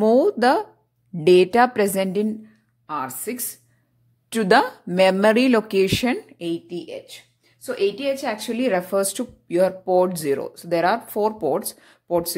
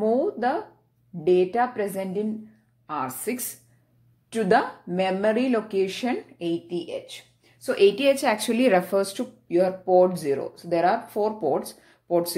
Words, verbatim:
move the data present in R six to the memory location A T H. So A T H actually refers to your port zero. So there are four ports. Port